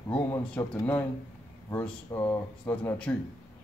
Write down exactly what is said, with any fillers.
Romans chapter nine, verse uh, starting at three.